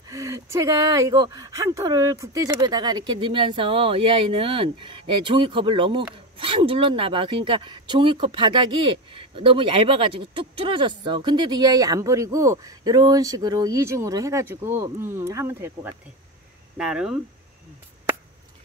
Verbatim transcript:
제가 이거 항토를 국대접에다가 이렇게 넣으면서 이 아이는 예, 종이컵을 너무 확 눌렀나봐. 그러니까 종이컵 바닥이 너무 얇아가지고 뚝 뚫어졌어. 근데도 이 아이 안 버리고 이런 식으로 이중으로 해가지고 음, 하면 될 것 같아. 나름.